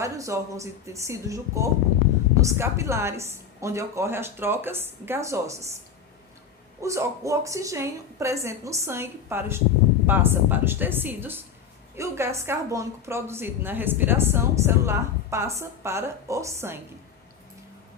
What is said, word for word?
vários órgãos e tecidos do corpo, nos capilares, onde ocorrem as trocas gasosas. O oxigênio presente no sangue para os, passa para os tecidos e o gás carbônico produzido na respiração celular passa para o sangue.